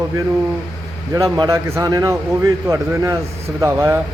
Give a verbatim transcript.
ਵੀ ਇਹਨੂੰ ਜਿਹੜਾ ਮਾੜਾ ਕਿਸਾਨ ਹੈ ਨਾ ਉਹ ਵੀ ਤੁਹਾਡੇ ਤੋਂ ਇਹਨਾਂ ਸੁਵਿਧਾਵਾਂ